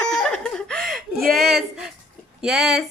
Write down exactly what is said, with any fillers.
Yes. Yes.